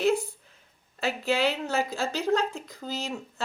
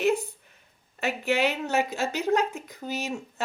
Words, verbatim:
is again like a bit like the Queen